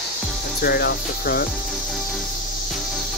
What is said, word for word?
That's right off the front.